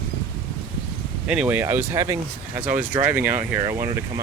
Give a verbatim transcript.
Anyway, I was having, as I was driving out here, I wanted to come out